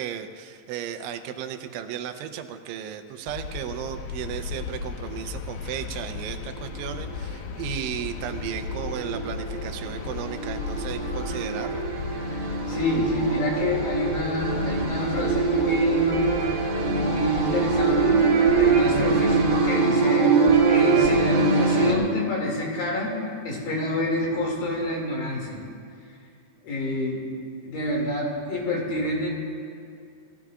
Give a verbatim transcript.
eh, hay que planificar bien la fecha, porque tú sabes que uno tiene siempre compromisos con fechas y estas cuestiones, y también con la planificación económica, entonces hay que considerarlo. Sí, sí, mira que hay una, hay una frase muy, muy interesante de un astrofísico que dice eh, si la educación te parece cara, espera ver el costo de la ignorancia. Eh, de verdad, invertir en el